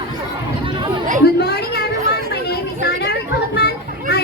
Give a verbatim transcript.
Good morning, everyone. My name is Ana Ricolagman. I